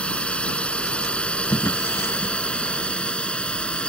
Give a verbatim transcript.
(no speech)